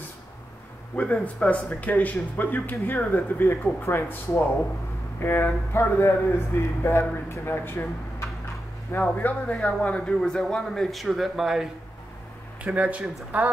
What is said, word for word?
within specifications, but you can hear that the vehicle cranks slow, and part of that is the battery connection. Now, the other thing I want to do is I want to make sure that my connections on